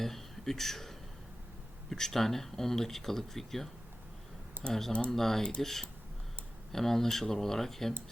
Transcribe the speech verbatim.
üç üç tane on dakikalık video her zaman daha iyidir. Hem anlaşılır olarak hem